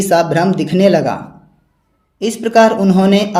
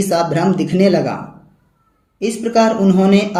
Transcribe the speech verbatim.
सा भ्रम दिखने लगा। इस प्रकार उन्होंने